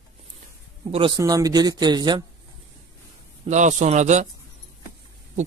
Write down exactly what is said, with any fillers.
burasından bir delik deleceğim. Daha sonra da bu